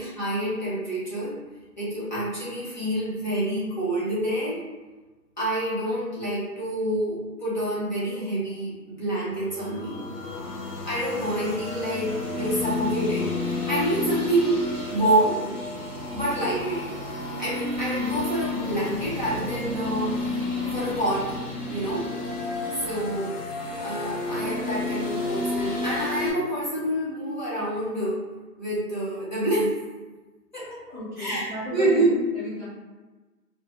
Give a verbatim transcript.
high in temperature, like you actually feel very cold there. I don't like to put on very heavy blankets on me. I don't know, I feel like you're suffocating. I need something warm but lightweight. I mean, I would go for a blanket rather than uh, for a pot, you know. So, uh, I am that kind of person. And I am a person who will move around uh, with uh, the blanket. Okay, that is a with, very heavy plan.